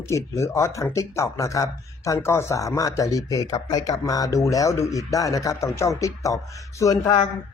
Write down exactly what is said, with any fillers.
จิตหรือออสทาง ติ๊กต็อก นะครับท่านก็สามารถจะรีเพลย์กลับไปกลับมาดูแล้วดูอีกได้นะครับทางช่อง ติ๊กต็อก ส่วนทาง